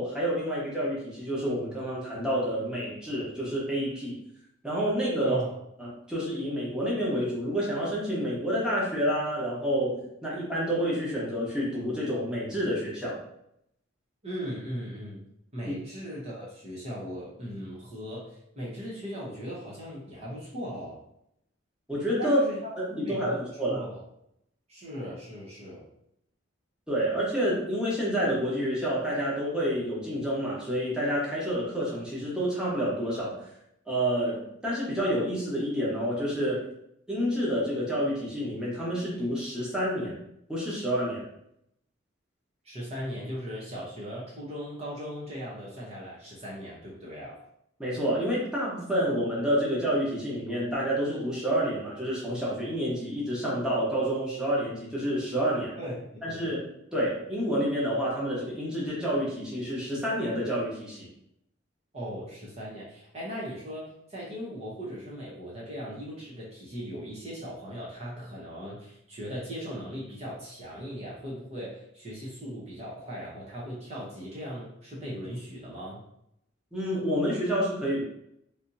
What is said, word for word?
还有另外一个教育体系，就是我们刚刚谈到的美制，就是 A E P。然后那个的话，呃，就是以美国那边为主。如果想要申请美国的大学啦，然后那一般都会去选择去读这种美制的学校。嗯嗯嗯，美嗯制的学校我，嗯和美制的学校，我觉得好像也还不错哦。我觉得大部学校整体都还不美国不错啦。错，是是是，对，而且因为现在的国际学校大家都会有竞争嘛，所以大家开设的课程其实都差不了多少。呃，但是比较有意思的一点呢，就是英制的这个教育体系里面，他们是读十三年，不是十二年。十三年就是小学、初中、高中这样的算下来十三年，对不对啊？没错，因为大部分我们的这个教育体系里面，大家都是读十二年嘛，就是从小学一年级一直上到高中十二年级，就是十二年。对对但对。是对英国那边的话，他们的这个英制的教育体系是十三年的教育体系。哦，十三年。哎，那你说在英国或者是美国的这样英制的体系，有一些小朋友他可能觉得接受能力比较强一点，会不会学习速度比较快，然后他会跳级，这样是被允许的吗？嗯，我们学校是可以。